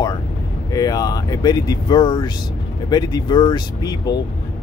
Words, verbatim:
a, uh, a very diverse, a very diverse people